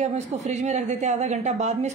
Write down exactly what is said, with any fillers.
हम इसको फ्रिज में रख देते हैं, आधा घंटा बाद में